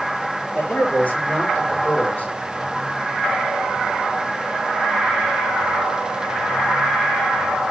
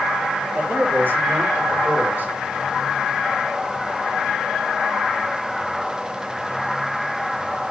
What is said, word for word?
Above us, one of the doors.